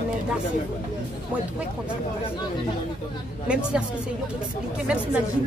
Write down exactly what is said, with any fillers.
Mais là, c'est moi, tout est content. Même si c'est eux qui expliquent, même si